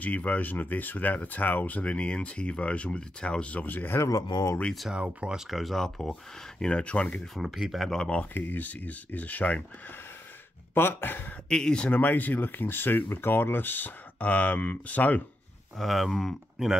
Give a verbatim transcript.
G version of this without the tails, and then the N T version with the tails is obviously a hell of a lot more. Retail price goes up, or you know, trying to get it from the P Bandai market is is is a shame. But it is an amazing looking suit regardless. Um, so um, you know.